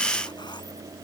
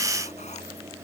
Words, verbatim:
(no speech)